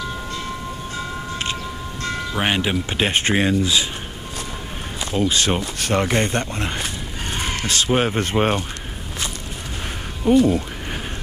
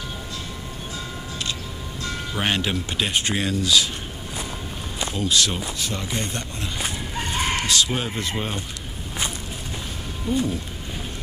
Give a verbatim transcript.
random pedestrians, all sorts. So I gave that one a, a swerve as well. Ooh.